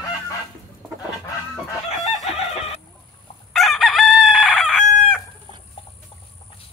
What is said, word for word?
(no speech)